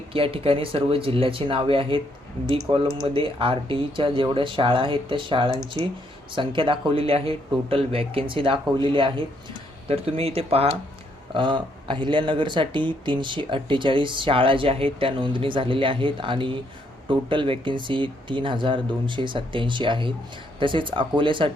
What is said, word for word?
या ठिकाणी सर्व जिल्ह्याची नावे आहेत। बी कॉलममध्ये आर टी ईच्या जेवढ्या शाळा आहेत त्या शाळांची संख्या दाखवलेली आहे, टोटल वॅकेन्सी दाखवलेली आहे। तर तुम्ही इथे पहा, अहिल्यानगरसाठी तीनशे अठ्ठेचाळीस शाळा ज्या आहेत त्या नोंदणी झालेल्या आहेत आणि टोटल वॅकेन्सी तीन हजार दोनशे सत्त्याऐंशी आहे। तसेच अकोल्यासाठी